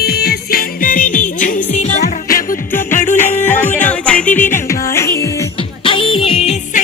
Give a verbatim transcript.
ప్రభుత్వ బడులలో చదివిన వారే